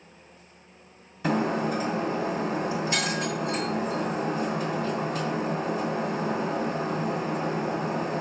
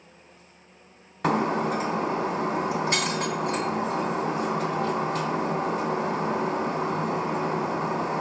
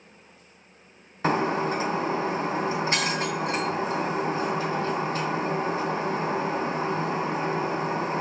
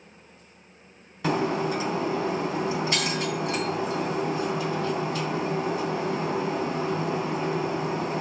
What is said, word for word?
(no speech)